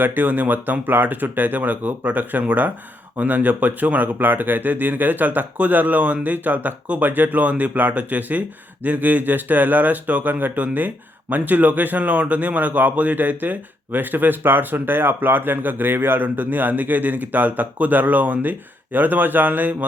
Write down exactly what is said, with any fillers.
గట్టి ఉంది మొత్తం ప్లాట్ చుట్టూ అయితే మనకు ప్రొటెక్షన్ కూడా ఉందని చెప్పొచ్చు మనకు ప్లాట్కి అయితే. దీనికైతే చాలా తక్కువ ధరలో ఉంది, చాలా తక్కువ బడ్జెట్లో ఉంది ప్లాట్ వచ్చేసి. దీనికి జస్ట్ ఎల్ఆర్ఎస్ టోకెన్ కట్టి ఉంది. మంచి లొకేషన్లో ఉంటుంది. మనకు ఆపోజిట్ అయితే వెస్ట్ ఫేస్ ప్లాట్స్ ఉంటాయి. ఆ ప్లాట్ వెనక గ్రేవ్ యార్డ్ ఉంటుంది. అందుకే దీనికి చాలా తక్కువ ధరలో ఉంది. ఎవరైతే మా ఛానల్ని